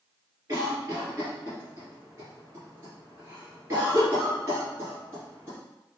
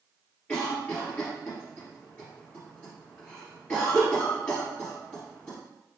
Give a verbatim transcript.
(no speech)